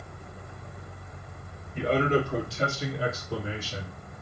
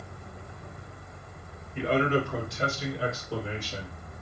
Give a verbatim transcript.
He uttered a protesting exclamation.